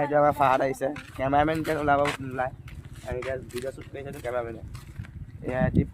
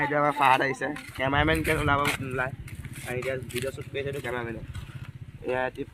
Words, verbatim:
এতিয়া আমাৰ ফাহাদ আহিছে কেমেৰামেন কেন ওলাব নোলায় আৰু এতিয়া ভিডিঅ' শ্বুট কৰি আছে কেমেৰামেনে এয়া